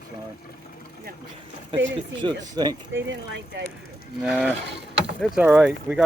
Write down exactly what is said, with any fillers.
Sorry. No, they didn't seem to. They didn't like that either. Nah, it's all right. We got.